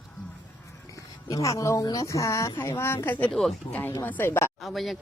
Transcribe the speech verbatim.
มีทางลงนะคะใครว่างใครสะดวกใกล้ก็มาใส่บาตรเอาบรรยากาศ